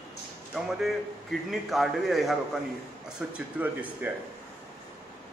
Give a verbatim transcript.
त्यामध्ये किडनी काढली आहे ह्या लोकांनी असं चित्र दिसते आहे.